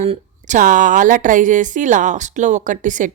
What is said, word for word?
చాలా ట్రై చేసి లాస్ట్లో ఒకటి సెట్